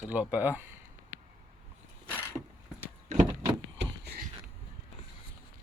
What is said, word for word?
a lot better.